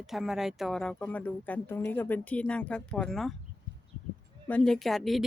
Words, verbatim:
ทำอะไรต่อเราก็มาดูกันตรงนี้ก็เป็นที่นั่งพักผ่อนเนาะบรรยากาศดี